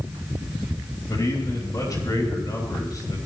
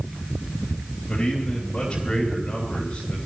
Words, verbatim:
but even in much greater numbers than